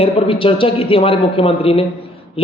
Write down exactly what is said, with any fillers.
पर भी चर्चा की थी हमारे मुख्यमंत्री ने।